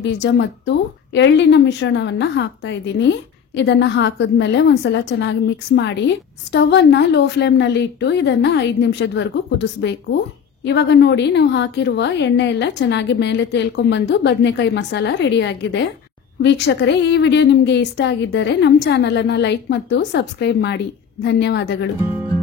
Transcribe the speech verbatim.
ಬೀಜ ಮತ್ತು ಎಳ್ಳಿನ ಮಿಶ್ರಣವನ್ನ ಹಾಕ್ತಾ ಇದ್ದೀನಿ. ಇದನ್ನ ಹಾಕಿದ್ಮೇಲೆ ಒಂದ್ಸಲ ಚೆನ್ನಾಗಿ ಮಿಕ್ಸ್ ಮಾಡಿ ಸ್ಟವ್ ಅನ್ನ ಲೋ ಫ್ಲೇಮ್ ನಲ್ಲಿ ಇಟ್ಟು ಇದನ್ನ ಐದ್ ನಿಮಿಷದವರೆಗೂ ಕುದಿಸಬೇಕು. ಇವಾಗ ನೋಡಿ ನಾವು ಹಾಕಿರುವ ಎಣ್ಣೆ ಎಲ್ಲ ಚೆನ್ನಾಗಿ ಮೇಲೆ ತೇಲ್ಕೊಂಡ್ಬಂದು ಬದನೆಕಾಯಿ ಮಸಾಲ ರೆಡಿ ಆಗಿದೆ. ವೀಕ್ಷಕರೇ, ಈ ವಿಡಿಯೋ ನಿಮ್ಗೆ ಇಷ್ಟ ಆಗಿದ್ದರೆ ನಮ್ಮ ಚಾನಲ್ ಅನ್ನ ಲೈಕ್ ಮತ್ತು ಸಬ್ಸ್ಕ್ರೈಬ್ ಮಾಡಿ. ಧನ್ಯವಾದಗಳು.